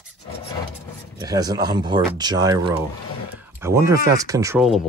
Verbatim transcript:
It has an onboard gyro. I wonder if that's controllable.